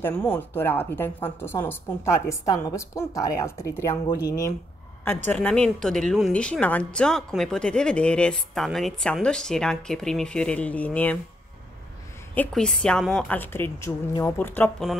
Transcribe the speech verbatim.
è molto rapida in quanto sono spuntati e stanno per spuntare altri triangolini. Aggiornamento dell'undici maggio, come potete vedere stanno iniziando a uscire anche i primi fiorellini. E qui siamo al tre giugno, purtroppo non